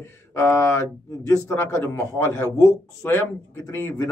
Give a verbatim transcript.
जिस तरह का जो माहौल है वो स्वयं कितनी